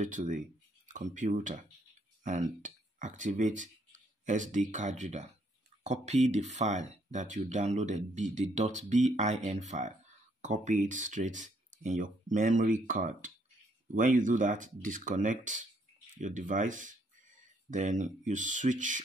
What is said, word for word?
to the computer and activate S D card reader. Copy the file that you downloaded, B, the .bin file. Copy it straight in your memory card. When you do that, disconnect your device. Then you switch